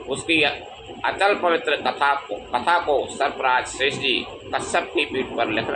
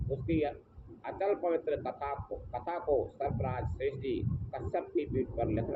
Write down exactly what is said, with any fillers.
उसकी अचल पवित्र कथा को कथा को सर्पराज श्रेष्ठ जी कश्यप की पीठ पर लिख